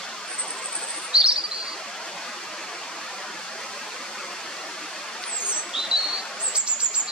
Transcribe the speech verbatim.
(no speech)